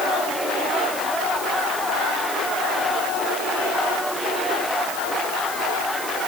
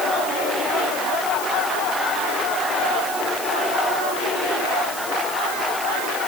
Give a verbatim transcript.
(no speech)